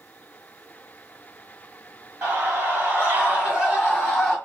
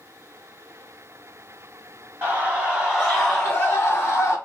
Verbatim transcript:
(no speech)